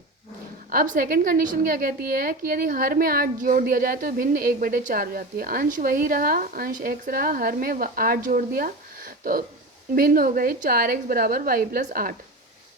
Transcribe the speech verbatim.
अब second condition क्या कहती है कि यदि हर में आठ जोड़ दिया जाए तो भिन्न एक बटे चार हो जाती है। अंश वही रहा, अंश एक्स रहा, हर में आठ जोड़ दिया तो भिन्न हो गई चार एक्स बराबर वाई प्लस आठ।